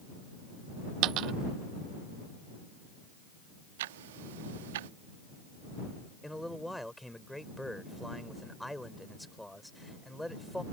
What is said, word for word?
In a little while came a great bird flying with an island in its claws, and let it fall.